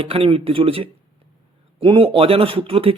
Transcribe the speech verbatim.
অনেকখানি মিটতে চলেছে। কোনো অজানা সূত্র থেকে